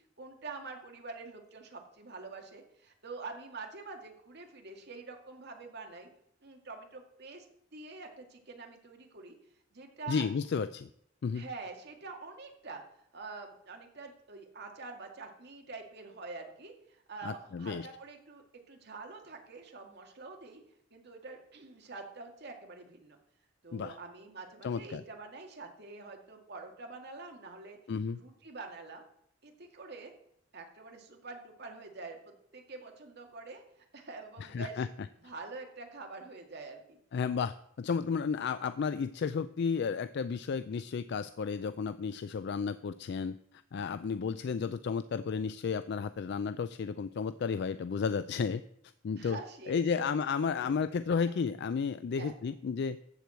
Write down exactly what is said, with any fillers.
কোনটা আমার পরিবারের লোকজন সবচেয়ে ভালোবাসে। তো আমি মাঝে, মাঝে ঘুরে ফিরে সেই রকমভাবে বানাই। উম টমেটো পেস্ট দিয়ে একটা চিকেন আমি তৈরি করি। যেটা জি, বুঝতে পারছি। হু, হু। হ্যাঁ, সেটা অনেকটা আ অনেকটা ওই আচার বা চাটনি টাইপের হয় আরকি। আ আচ্ছা বেশ। হালকা করে একটু, একটু ঝালও থাকে, সব মসলাও দেই। কিন্তু ওইটার স্বাদটা হচ্ছে একেবারে ভিন্ন। তো বাহ! আমি মাঝে, মাঝে চমৎকার। এইটা বানাই, সাথে হয়তো পরোটা বানালাম, না হলে হু, হু। রুটি বানালাম। এতে করে একেবারে সুপার ডুপার হয়ে যায়। প্রত্যেকে পছন্দ করে এবং বেশ ভালো একটা খাবার হয়ে যায় আরকি। হ্যাঁ, বাহ! চমৎকার মানে আ আপনার ইচ্ছাশক্তি এ একটা বিষয় নিশ্চয়ই কাজ করে যখন আপনি সেসব রান্না করছেন। আ আপনি বলছিলেন যত চমৎকার করে নিশ্চয়ই আপনার হাতের রান্নাটাও সেরকম চমৎকারই হয় এটা বোঝা যাচ্ছে। উম তো এই যে হাসি। আমা আমার আমার ক্ষেত্রে হয় কি আমি হ্যাঁ, দেখেছি যে